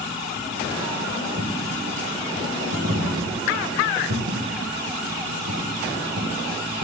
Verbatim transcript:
(no speech)